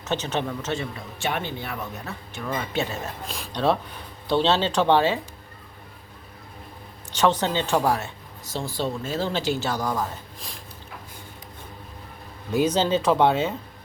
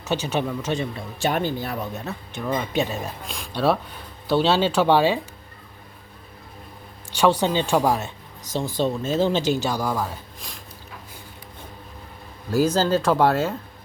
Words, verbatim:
ထွက်ချင်ထွက်မယ်မထွက်ချင်မထွက်ဘူးကြားမြင်မရပါဘူးဗျာနော်ကျွန်တော်ကပြတ်တယ်ဗျာအဲ့တော့သုံးညနဲ့ထွက်ပါတယ်၆၀နဲ့ထွက်ပါတယ်စုံစုံအနည်းဆုံးနှစ်ကြိမ်ကြာသွားပါတယ်၄၀နဲ့ထွက်ပါတယ်